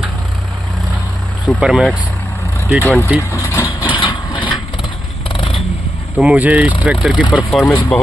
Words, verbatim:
Super max T twenty. तो मुझे इस ट्रैक्टर की परफॉर्मेंस बहुत